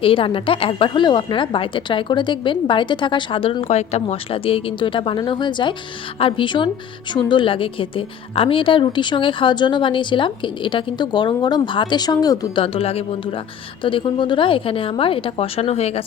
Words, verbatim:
এই রান্নাটা একবার হলেও আপনারা বাড়িতে ট্রাই করে দেখবেন। বাড়িতে থাকা সাধারণ কয়েকটা মশলা দিয়ে কিন্তু এটা বানানো হয়ে যায় আর ভীষণ সুন্দর লাগে খেতে। আমি এটা রুটির সঙ্গে খাওয়ার জন্য বানিয়েছিলাম, এটা কিন্তু গরম গরম ভাতের সঙ্গেও দুর্দান্ত লাগে বন্ধুরা। তো দেখুন বন্ধুরা, এখানে আমার এটা কষানো হয়ে গেছে।